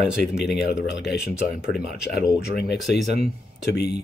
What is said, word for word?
I don't see them getting out of the relegation zone pretty much at all during next season, to be